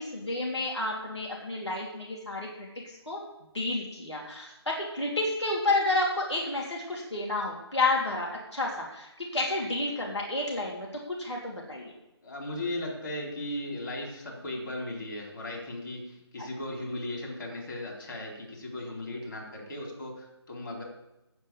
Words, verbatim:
इस वे में आपने अपने लाइफ में ये सारे क्रिटिक्स को डील किया? बाकी क्रिटिक्स के ऊपर अगर आपको एक मैसेज कुछ देना हो, प्यार भरा, अच्छा सा, कि कैसे डील करना है एक लाइन में, तो कुछ है तो बताइए? अ, मुझे ये लगता है कि लाइफ सबको एक बार मिली है और आई थिंक कि किसी को ह्यूमिलिएशन करने से अच्छा है कि किसी को ह्यूमिलिएट ना करके उसको तुम अगर